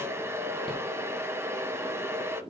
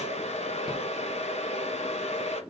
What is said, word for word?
(no speech)